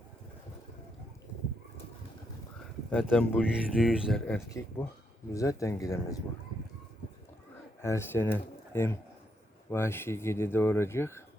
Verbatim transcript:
Zaten bu yüzde yüzler erkek bu. Bu zaten gidemez bu. Her sene hem vahşi kedi doğuracak